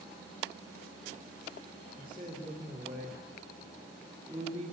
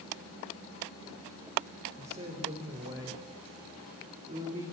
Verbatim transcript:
Instead of looking away, it will be